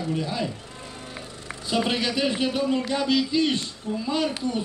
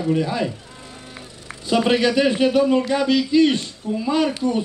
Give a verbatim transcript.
Hai! Să pregătește domnul Gabi Chiș cu Marcu